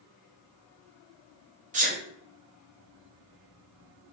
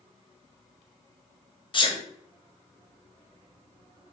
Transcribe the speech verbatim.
(no speech)